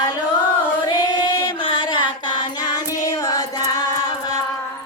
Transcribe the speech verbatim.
હાલો રે મારા કાનાને વધાવા.